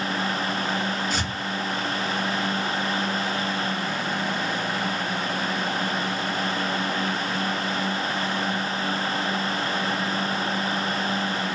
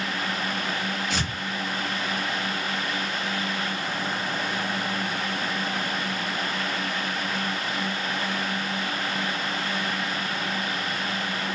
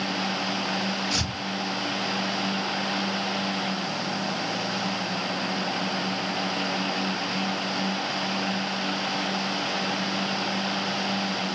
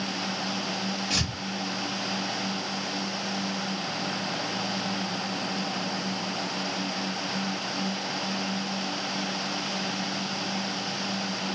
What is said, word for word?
(no speech)